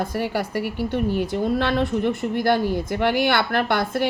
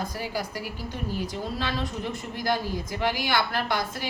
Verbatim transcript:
পার্সনের কাছ থেকে কিন্তু নিয়েছে, অন্যান্য সুযোগ সুবিধা নিয়েছে, মানে আপনার পার্সন